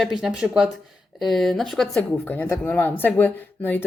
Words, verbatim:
przyczepić na przykład, yy, na przykład cegłówkę, nie? Taką normalną cegłę, no i to